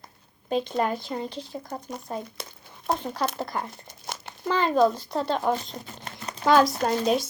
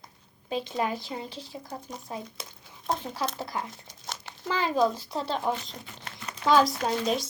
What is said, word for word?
beklerken keşke katmasaydım. Olsun, kattık artık. Mavi olursa da olsun. Mavi slime'ları